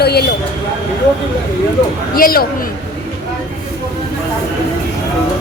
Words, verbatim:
yellow yellow